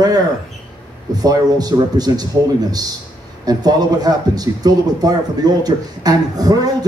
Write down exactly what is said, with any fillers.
prayer. The fire also represents holiness. And follow what happens. He filled it with fire from the altar and hurled it.